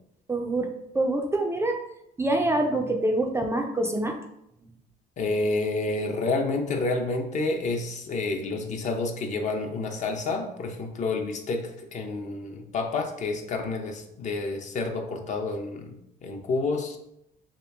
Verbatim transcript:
Por, por gusto, mira, ¿y hay algo que te gusta más cocinar? Eh, realmente, realmente es eh, los guisados que llevan una salsa, por ejemplo, el bistec en papas, que es carne de, de cerdo cortado en, en cubos,